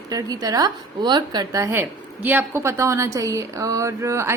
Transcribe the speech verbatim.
की तरह वर्क करता है, ये आपको पता होना चाहिए। और